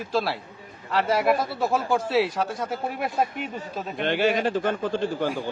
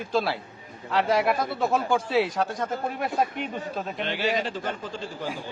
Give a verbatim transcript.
তো নাই আর জায়গাটা তো দখল করছে সাথে সাথে পরিবেশটা কি দূষিত দেখেন এখানে দোকান কতটি দোকান দখল